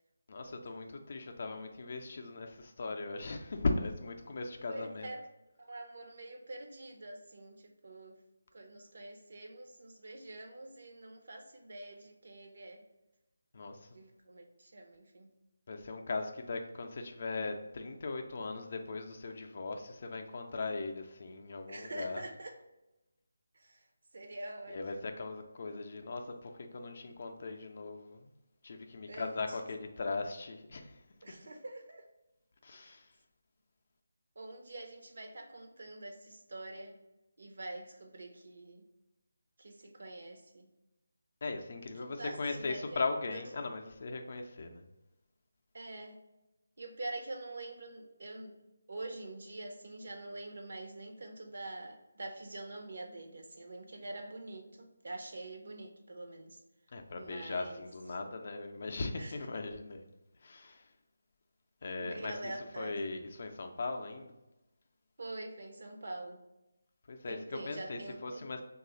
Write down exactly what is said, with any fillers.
Nossa, eu tô muito triste, eu tava muito investido nessa história, eu acho. Parece muito começo de Pois casamento. é, um amor meio perdido, assim, tipo, co- nos conhecemos, nos beijamos e não faço ideia de quem ele é, Nossa. de como ele chama, enfim. Vai ser um caso que daqui, quando você tiver trinta e oito anos depois do seu divórcio, você vai encontrar ele, assim, em algum lugar. Seria E aí vai ser ótimo. aquela coisa de, nossa, por que que eu não te encontrei de novo? Tive que me casar com Antes. aquele traste. Ou um dia a gente vai estar contando essa história e vai descobrir que, que se conhece, É, ia ser incrível que você tá, conhecer né, isso pra que alguém. Ah, não, mas você ia reconhecer, né? é. E o pior é que eu não lembro, eu hoje em dia, assim, já não lembro mais nem tanto da, da fisionomia dele, assim. Eu lembro que ele era bonito, eu achei ele bonito, pelo menos. É, pra beijar assim do Mas nada, né? Eu imagi- imaginei. É, bem mas isso aleatório. foi, isso foi em São Paulo ainda? Foi, foi em São Paulo. Pois é, isso Tem, que eu tem, já pensei. tem Se um fosse uma